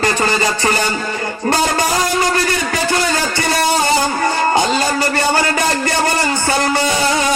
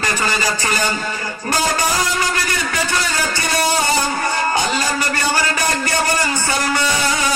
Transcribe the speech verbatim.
পেছনে যাচ্ছিলাম, বারবার নবীজির পেছনে যাচ্ছিলাম। আল্লাহর নবী আমার ডাক দিয়া বলেন, সালমান